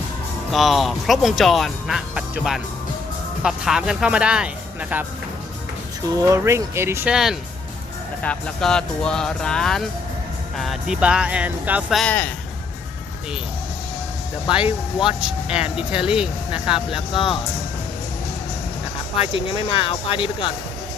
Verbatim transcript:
ก็ครบวงจรณปัจจุบันสอบถามกันเข้ามาได้นะครับ Touring Edition นะครับแล้วก็ตัวร้านดีบาร์แอนด์กาแฟนี่ The Bike Watch and Detailing นะครับแล้วก็นะครับป้ายจริงยังไม่มาเอาป้ายนี้ไปก่อน